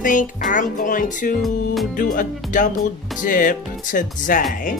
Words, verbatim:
I think I'm going to do a double dip today.